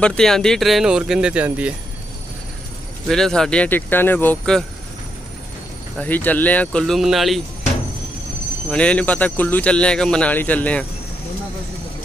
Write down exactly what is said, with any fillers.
पर ते आंदी ट्रेन होर किंदे ते आंदी है वीरे साडियां टिकटां ने बुक असीं चले हैं कुल्लू मनाली। हूँ ये नहीं पता कुल्लू चले हैं कि मनाली चले हैं।